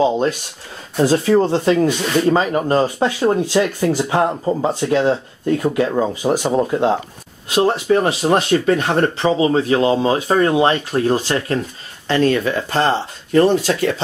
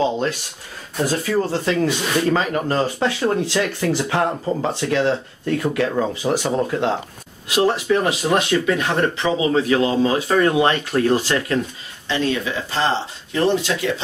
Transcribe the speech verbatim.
all this, there's a few other things that you might not know, especially when you take things apart and put them back together, that you could get wrong. So let's have a look at that. So let's be honest, unless you've been having a problem with your lawnmower, it's very unlikely you'll have taken any of it apart. You'll only take it apart